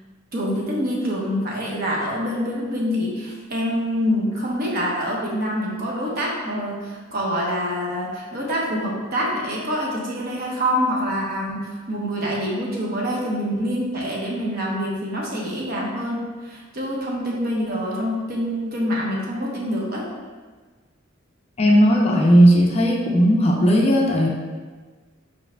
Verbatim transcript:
Trường thì tất nhiên trường phải là ở bên Philippines, thì em không biết là ở Việt Nam mình có đối tác ờ, còn gọi là đối tác cùng hợp tác để có agency ở đây hay không, hoặc là một người đại diện của trường ở đây thì mình liên hệ để mình làm việc thì nó sẽ dễ dàng hơn, chứ thông tin bây giờ thông tin trên mạng mình không có tin được á. Em nói vậy chị thấy cũng hợp lý á, tại